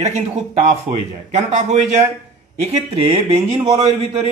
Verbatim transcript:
এটা কিন্তু খুব টাফ হয়ে যায়। কেন টাফ হয়ে যায়? এক্ষেত্রে বেঞ্জিন বলয়ের ভিতরে